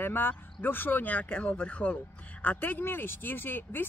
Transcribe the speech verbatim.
téma došlo nějakého vrcholu. A teď, milí štíři, vy